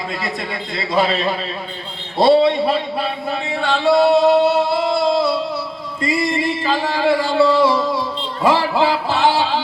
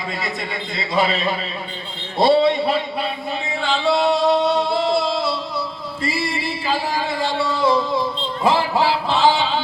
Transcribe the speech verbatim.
গেছিলেন যে ঘরে ওই হঠাৎ নূরের আলো তিন কালারের আলো হঠাৎ